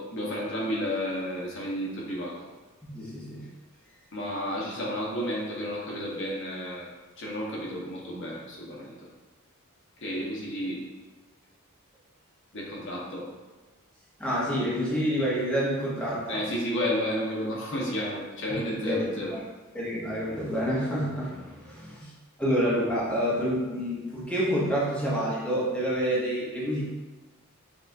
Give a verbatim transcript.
dobbiamo fare entrambi l'esame di diritto privato. Sì, sì, sì. Ma ci sarà un argomento che non ho capito bene, cioè non ho capito molto bene questo argomento, che i requisiti del contratto. Ah sì, i requisiti di validità del contratto. Eh sì, sì, quello, eh, non mi ricordo come si chiama, cioè venti zero zero. Vedi che hai capito bene. Allora Luca, uh, purché un contratto sia valido deve avere dei requisiti.